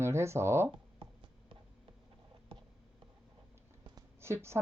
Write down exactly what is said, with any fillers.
해서 십삼